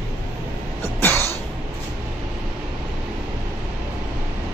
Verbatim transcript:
(no speech)